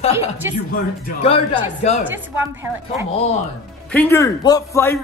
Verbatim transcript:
You, just, you won't die. Go, Dad, just, go. Just one pellet. Come on. Pingu, what flavour?